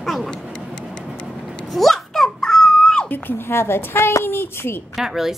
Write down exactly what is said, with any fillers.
I know. Yes, good boy! You can have a tiny treat. Not really.